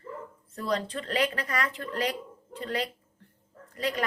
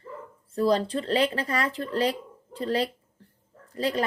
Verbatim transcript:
ส่วนชุดเล็กนะคะชุดเล็กชุดเล็กเล็ก